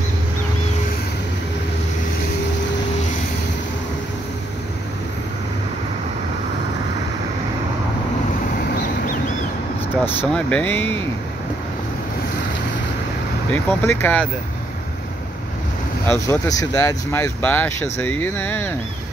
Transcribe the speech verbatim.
A situação é bem, bem complicada. As outras cidades mais baixas aí, né?